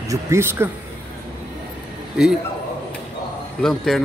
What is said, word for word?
de pisca e lanterna